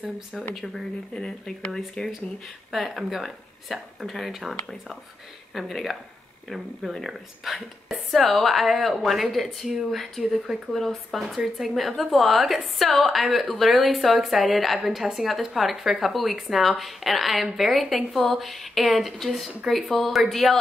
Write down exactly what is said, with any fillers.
I'm so introverted and it like really scares me, but I'm going. So I'm trying to challenge myself and I'm gonna go. And I'm really nervous, but. So I wanted to do the quick little sponsored segment of the vlog. So I'm literally so excited. I've been testing out this product for a couple weeks now and I am very thankful and just grateful for D L